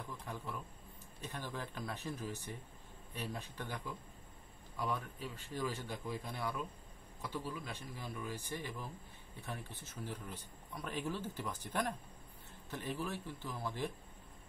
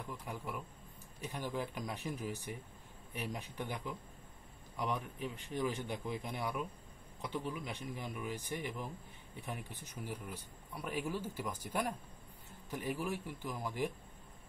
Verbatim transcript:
দেখো খেয়াল করো, এখানে দেখো একটা মেশিন রয়েছে, এই মেশিনটা দেখো, আবার এসে রয়েছে দেখো এখানে আরো কতগুলো মেশিন গান রয়েছে এবং এখানে কিছু সৈন্যরা রয়েছে, আমরা এগুলো দেখতে পাচ্ছি, তাই না? তাহলে এগুলোই কিন্তু আমাদের